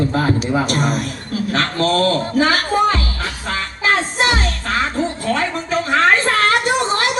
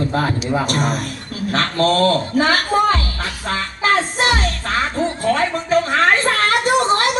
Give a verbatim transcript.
บ้านอย่างที่ว่าคนเรานะโมนะโมตัสสะตัสสะสาธุขอให้มึงจงหายสาธุขอให้